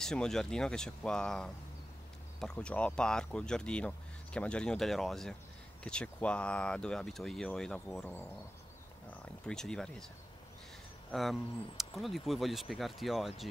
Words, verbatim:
bellissimo giardino che c'è qua, parco, parco, giardino, si chiama Giardino delle Rose, che c'è qua dove abito io e lavoro in provincia di Varese. Um, quello di cui voglio spiegarti oggi